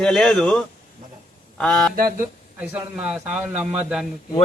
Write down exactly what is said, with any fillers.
లేదు నమ్మద్దాన్ని